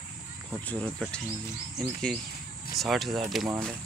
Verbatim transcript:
खूबसूरत पट्टियाँ जी, इनकी साठ हज़ार डिमांड है।